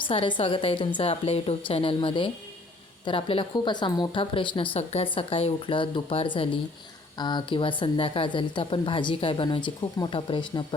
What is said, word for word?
सारे स्वागत आहे तुमचं आपल्या यूट्यूब चॅनलमध्ये। तर आपल्याला खूप असा मोठा प्रश्न, सगळ्यात सकाळी उठलं, दुपार झाली किंवा संध्याकाळ झाली तर आपण भाजी काय बनवायची, खूप मोठा प्रश्न